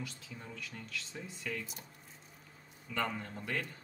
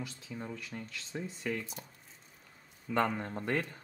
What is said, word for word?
Мужские наручные часы Seiko. Данная модель